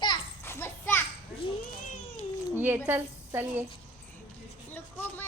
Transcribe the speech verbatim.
ये चल चल ये